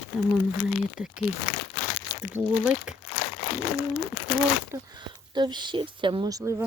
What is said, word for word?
Там он в неї такий стволик. Просто втовщився, можливо,